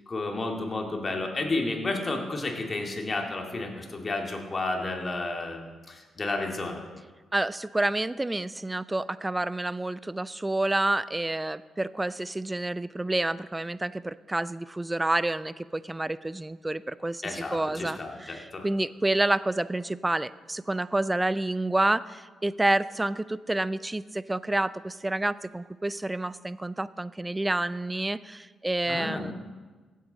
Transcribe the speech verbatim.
Co molto, molto bello. E dimmi, questo cos'è che ti ha insegnato alla fine questo viaggio qua del dell'Arizona? Allora, sicuramente mi ha insegnato a cavarmela molto da sola, ehm, per qualsiasi genere di problema, perché ovviamente anche per casi di fuso orario non è che puoi chiamare i tuoi genitori per qualsiasi Esatto, ci cosa. sta, certo. Quindi quella è la cosa principale. Seconda cosa la lingua e terzo anche tutte le amicizie che ho creato, questi ragazzi con cui poi son rimasta in contatto anche negli anni, ehm Ah.